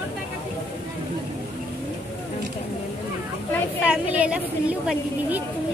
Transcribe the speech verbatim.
ನಮ್ಮ ಫ್ಯಾಮಿಲಿ ಎಲ್ಲ ಫುಲ್ಲು ಬಂದಿದ್ದೀವಿ.